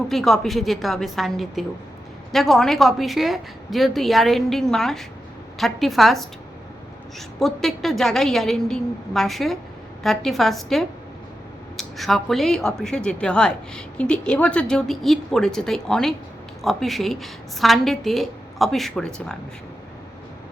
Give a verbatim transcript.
ঠিক অফিসে যেতে হবে সানডেতেও। দেখো অনেক অফিসে যেহেতু ইয়ার এন্ডিং মাস থার্টি ফার্স্ট, প্রত্যেকটা জায়গায় ইয়ার এন্ডিং মাসে থার্টি ফার্স্টে সকলেই অফিসে যেতে হয়। কিন্তু এবছর যেহেতু ঈদ পড়েছে তাই অনেক অফিসেই সানডেতে অফিস করেছে মানুষের।